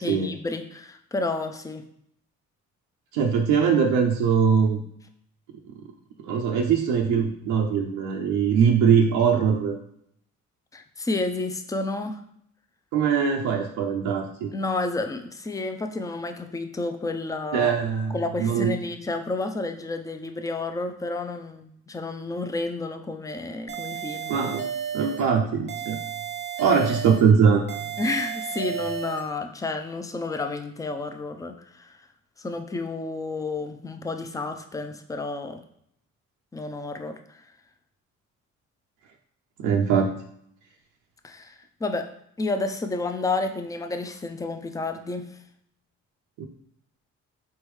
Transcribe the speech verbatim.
dei Sì. libri, però sì. Cioè, effettivamente penso, mm, non lo so, esistono i film, no, film, eh, i libri horror. Sì, esistono. Come fai a spaventarti? No, es- sì, infatti non ho mai capito quella, Cioè, quella questione non... lì, cioè ho provato a leggere dei libri horror, però non, cioè, non- non rendono come, come i film. Ma, infatti, cioè, ora ci sto pensando. Sì, non, cioè, non sono veramente horror, sono più un po' di suspense, però non horror. Eh, infatti. Vabbè, io adesso devo andare, quindi magari ci sentiamo più tardi.